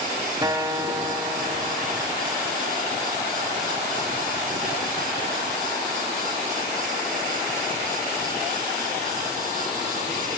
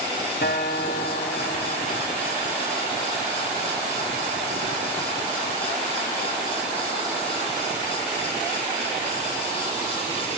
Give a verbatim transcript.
(no speech)